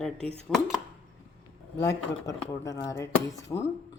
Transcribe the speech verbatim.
அரை teaspoon black pepper powder அரை teaspoon,